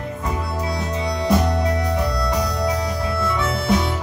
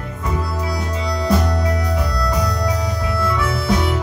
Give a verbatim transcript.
(no speech)